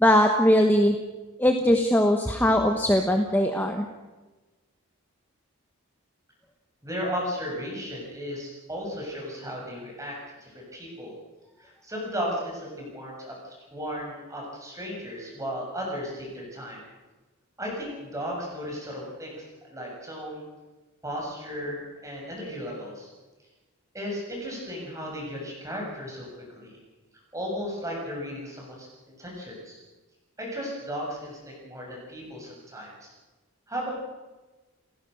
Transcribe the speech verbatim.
But really, it just shows how observant they are. Their observation is also shows how they react to different people. Some dogs instantly warm up to, warm up to strangers, while others take their time. I think dogs notice subtle things like tone, posture, and energy levels. It's interesting how they judge character so quickly, almost like they're reading someone's intentions. I trust dogs' instinct more than people sometimes. How about